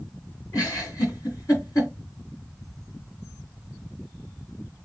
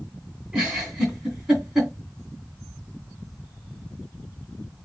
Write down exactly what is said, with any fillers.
(no speech)